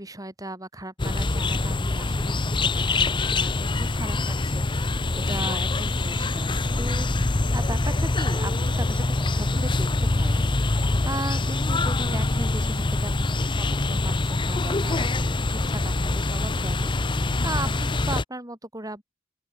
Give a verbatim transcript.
বিষয়টা বা খারাপ লাগার জায়গাটা আমি আসলেই বুঝতে পারছি। আমার খুব খারাপ লাগছে। এটা একদম পরিষ্কার। তো আ ব্যাপারটা কি আপনি তাদের সাথে কথা বলে দেখতে পারেন। আ কিন্তু যদি দেখেন যে সেখান থেকে আপনি কোনো সমাধান পাচ্ছেন না বা তারা ঠিকঠাক আপনাকে জবাব দেয়নি, আ আপনি কিন্তু আপনার মতো করে আপ